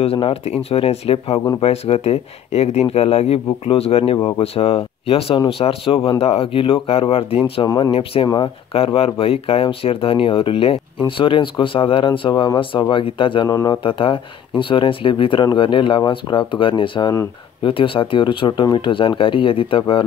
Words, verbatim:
योजनार्थ इन्स्योरेन्सले फागुन बाइस गते एक दिनका लागि बुक क्लोज गर्ने भएको छ। यस अनुसार सोभन्दा अघिल्लो कारोबार दिनसम्म नेप्सेमा कारोबार भई कायम शेयरधनीहरूले इन्स्योरेन्सको साधारण सभामा सहभागिता जनाउन तथा इन्स्योरेन्सले वितरण गर्ने लाभांश प्राप्त गर्नेछन्। यो थियो साथीहरू छोटो मिठो जानकारी। यदि तपाईहरु